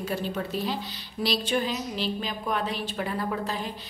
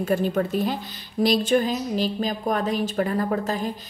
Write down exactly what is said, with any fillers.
करनी पड़ती है। नेक जो है, नेक में आपको आधा इंच बढ़ाना पड़ता है।